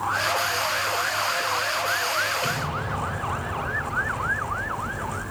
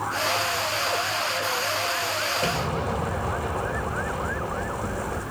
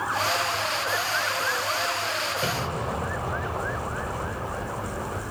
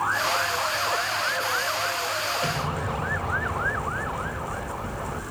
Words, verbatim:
(no speech)